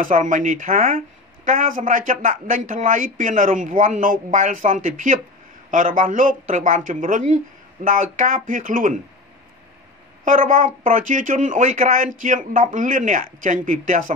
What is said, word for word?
สลมัยนิธาการสำหรับจัดดักดังทลายเปลี่ยนรมวันโนเบลซอนติเพียบระบาดโลกตระบานจุ่มรุ่งดาวกาเพียคลุนระบาดปล่อยชีจุนโอยกรายเชียงดับเลื่อนเนี่ยเจนปีเตียส